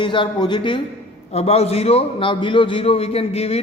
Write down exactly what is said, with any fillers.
These are positive above zero. Now below zero we can give it